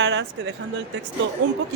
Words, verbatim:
Aunque dejando el texto un poquito